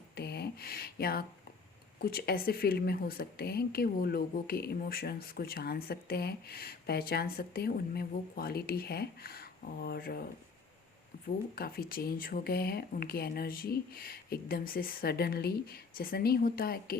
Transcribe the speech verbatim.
सकते हैं या कुछ ऐसे फील्ड में हो सकते हैं कि वो लोगों के इमोशंस को जान सकते हैं, पहचान सकते हैं, उनमें वो क्वालिटी है और वो काफ़ी चेंज हो गए हैं। उनकी एनर्जी एकदम से सडनली, जैसा नहीं होता है कि